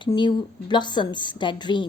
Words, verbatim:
new blossoms that dream.